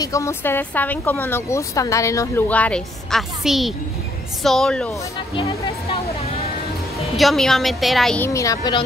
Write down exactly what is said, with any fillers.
Y como ustedes saben, como nos gusta andar en los lugares así, solo. Bueno, aquí es el restaurante. Yo me iba a meter ahí, mira, pero